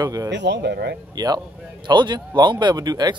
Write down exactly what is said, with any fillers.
Real good. He's long bed, right? Yep. Told you. Long bed would do excellent.